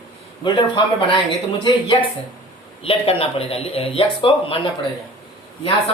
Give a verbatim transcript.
Bulleted form में बनाएंगे तो मुझे यक्स लेट करना पड़ेगा, यक्स को मानना पड़ेगा। यहाँ